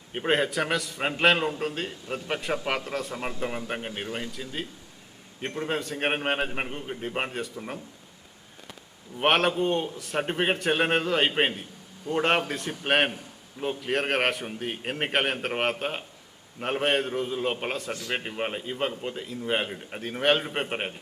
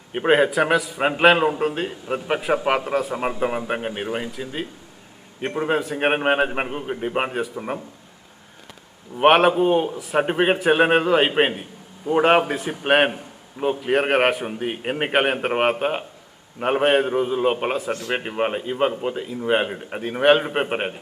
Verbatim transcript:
ఇప్పుడు HMS front లైన్లో ఉంటుంది, ప్రతిపక్ష పాత్ర సమర్థవంతంగా నిర్వహించింది. ఇప్పుడు మేము సింగరేణి మేనేజ్మెంట్కు డిమాండ్ చేస్తున్నాం, వాళ్ళకు సర్టిఫికేట్ చెల్లనేది అయిపోయింది. కోడ్ ఆఫ్ డిసిప్లిన్లో క్లియర్గా రాసి ఉంది, ఎన్నికలైన తర్వాత నలభై ఐదు రోజుల లోపల సర్టిఫికేట్ ఇవ్వాలి, ఇవ్వకపోతే ఇన్వాలిడ్. అది ఇన్వాలిడ్ పేపర్. అది